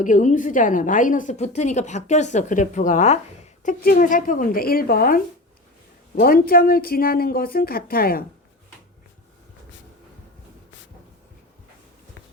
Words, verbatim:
여기 음수잖아. 마이너스 붙으니까 바뀌었어. 그래프가. 특징을 살펴봅니다. 일 번 원점을 지나는 것은 같아요.